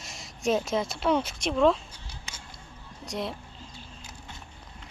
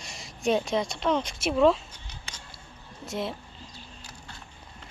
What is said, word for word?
이제 제가 첫 방송 특집으로 이제